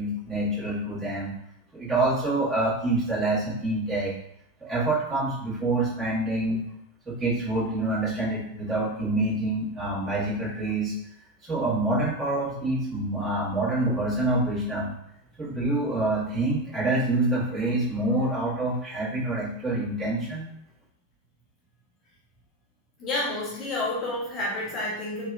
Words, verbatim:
natural to them. So it also uh, keeps the lesson intact. So effort comes before spending. So kids would you know understand it without imaging um, magical trees. So a modern Proverbs needs uh, modern version of wisdom. So do you uh, think adults use the phrase more out of habit or actual intention? Yeah, mostly out of habits, I think.